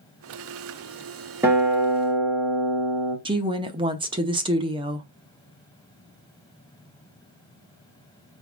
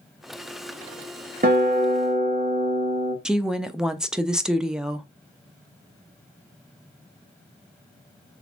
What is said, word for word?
She went at once to the studio.